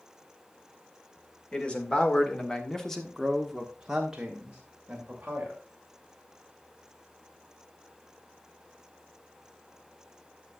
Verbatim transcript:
It is embowered in a magnificent grove of plantains and papaya.